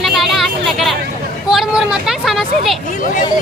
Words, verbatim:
కోడుమూరు మొత్తం సమస్య ఇదే.